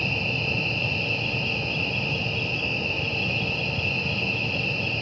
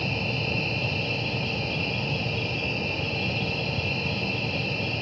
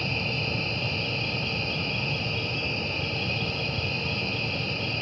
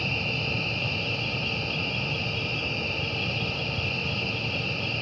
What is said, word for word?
(no speech)